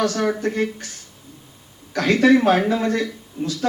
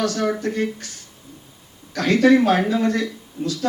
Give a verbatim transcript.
असं वाटतं की काहीतरी मांडणं म्हणजे नुसतं